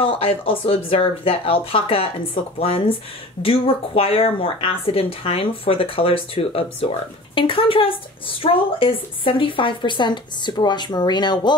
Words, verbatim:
I've also observed that Alpaca and Silk Blends do require more acid and time for the colors to absorb. In contrast, Stroll is seventy-five percent superwash merino wool.